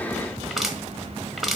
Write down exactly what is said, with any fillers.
(no speech)